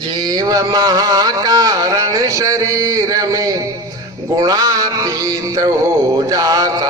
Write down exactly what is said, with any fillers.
जीव महाकारण शरीर में गुणातीत हो जाता।